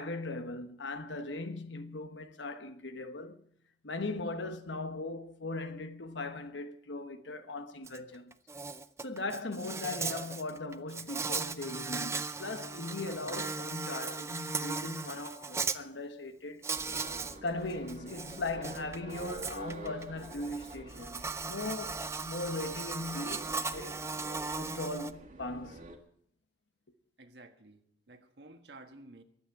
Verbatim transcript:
highway travel, and the range improvements are incredible. Many models now go four hundred to five hundred kilometer on single jump. So that's more than enough for the most people's daily needs. Plus, E V allows home charging, which is one of most understated convenience. It's like having your own personal fuel station. No more waiting in queues to stall bunks. Exactly. Like home charging